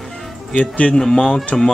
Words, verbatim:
it didn't amount to much.